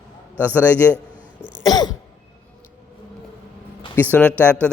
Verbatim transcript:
তাছাড়া এই যে পিছনের টায়ারটা